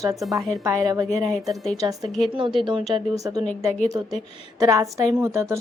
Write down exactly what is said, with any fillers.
चं बाहेर पायऱ्या वगैरे आहे तर ते जास्त घेत नव्हते, दोन चार दिवसातून एकदा घेत होते. तर आज टाईम होता तर